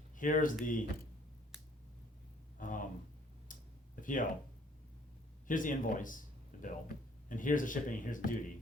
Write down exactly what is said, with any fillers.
here's the um, the P O, here's the invoice, the bill, and here's the shipping, and here's the duty.